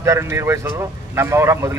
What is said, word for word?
ನಿರ್ವಹಿಸೋದು ನಮ್ಮವರ ಮೊದಲು